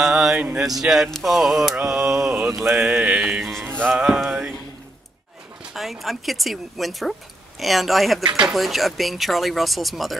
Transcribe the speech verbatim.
kindness yet for old lang syne. I'm Kitsy Winthrop, and I have the privilege of being Charlie Russell's mother.